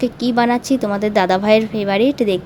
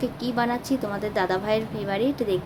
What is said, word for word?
কি বানাচ্ছি তোমাদের দাদা ভাইয়ের ফেভারিট দেখ